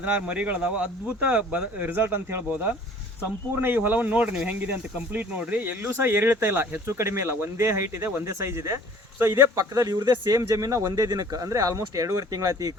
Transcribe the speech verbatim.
ಹದಿನಾರು ಮರಿಗಳದಾವ. ಅದ್ಭುತ ಬ ರಿಸಲ್ಟ್ ಅಂತ ಹೇಳ್ಬೋದಾ. ಸಂಪೂರ್ಣ ಈ ಹೊಲವನ್ನು ನೋಡ್ರಿ ನೀವು ಹೆಂಗಿದೆ ಅಂತ ಕಂಪ್ಲೀಟ್ ನೋಡ್ರಿ. ಎಲ್ಲೂ ಸಹ ಏರಿಳ್ತಾ ಇಲ್ಲ, ಹೆಚ್ಚು ಕಡಿಮೆ ಇಲ್ಲ, ಒಂದೇ ಹೈಟ್ ಇದೆ, ಒಂದೇ ಸೈಜ್ ಇದೆ. ಸೊ ಇದೇ ಪಕ್ಕದಲ್ಲಿ ಇವ್ರದೇ ಸೇಮ್ ಜಮೀನ ಒಂದೇ ದಿನಕ್ಕೆ ಅಂದರೆ ಆಲ್ಮೋಸ್ಟ್ ಎರಡೂವರೆ ತಿಂಗಳಾಯ್ತು ಈ